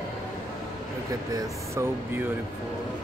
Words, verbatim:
Look at this, so beautiful.